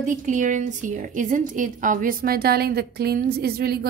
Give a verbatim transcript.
The clearance here, isn't it obvious, my darling? The cleanse is really good.